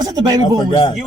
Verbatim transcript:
What's the baby boomers? You